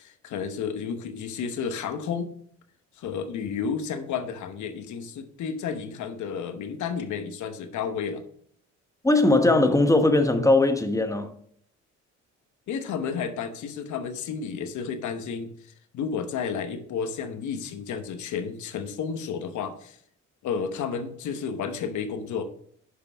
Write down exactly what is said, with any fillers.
可能是有一些是航空和旅游相关的行业，已经是对在银行的名单里面，也算是高危了。为什么这样的工作会变成高危职业呢？因为他们还担，其实他们心里也是会担心，如果再来一波像疫情这样子全城封锁的话，呃，他们就是完全没工作。